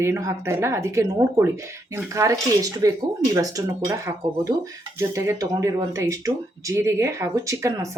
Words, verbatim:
ಏನೂ ಹಾಕ್ತಾ ಇಲ್ಲ. ಅದಕ್ಕೆ ನೋಡ್ಕೊಳ್ಳಿ ನಿಮ್ಮ ಖಾರಕ್ಕೆ ಎಷ್ಟು ಬೇಕು ನೀವು ಅಷ್ಟನ್ನು ಕೂಡ ಹಾಕ್ಕೋಬೋದು. ಜೊತೆಗೆ ತೊಗೊಂಡಿರುವಂಥ ಇಷ್ಟು ಜೀರಿಗೆ ಹಾಗೂ ಚಿಕನ್ ಮಸಾಲೆ